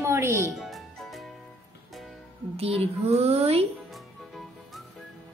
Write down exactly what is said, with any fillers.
মরে। দীর্ঘই